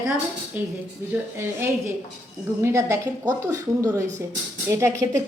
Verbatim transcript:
দেখাবে এই যে ভিডিও এই যে ঘুগনিটা দেখেন কত সুন্দর হয়েছে। এটা খেতে